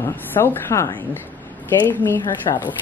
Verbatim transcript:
so kind, gave me her travel